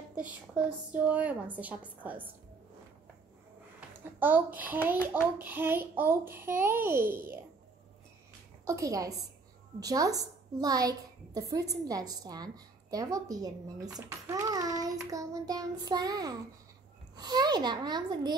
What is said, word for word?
the closed door once the shop is closed. Okay, okay, okay. Okay guys, just like the fruits and veg stand, there will be a mini surprise going down the slide. Hey, that rhymes again.